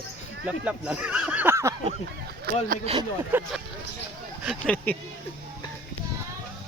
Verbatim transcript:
Lap-lap lang. Paul, may kusulo.